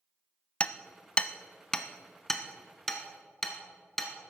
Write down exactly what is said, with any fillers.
(no speech)